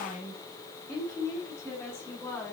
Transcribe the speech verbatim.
And incommunicative as he was,